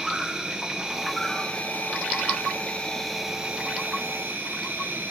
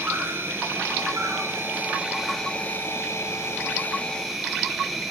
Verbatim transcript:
(no speech)